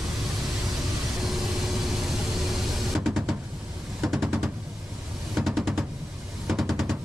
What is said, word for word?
(no speech)